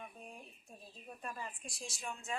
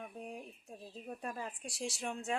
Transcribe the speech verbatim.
হবে ইফতার রেডি করতে হবে। আজকে শেষ রমজান।